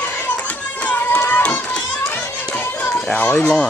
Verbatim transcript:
Alley lunch.